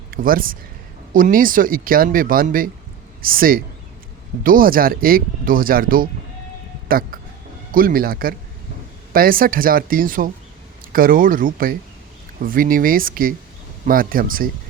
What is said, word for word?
वर्ष उन्नीस सौ इक्यानवे बानवे से दो हज़ार एक दो हज़ार दो तक कुल मिलाकर पैंसठ हज़ार तीन सौ करोड़ रुपए विनिवेश के माध्यम से